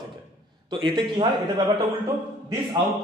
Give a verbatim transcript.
তো এতে কি হয়, এটা ব্যাপারটা উল্টো, দিস আউট